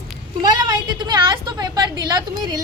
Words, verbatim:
तुम्हाला माहिती, तुम्ही आज तो पेपर दिला, तुम्ही